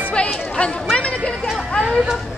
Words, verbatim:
This way, and women are going to go over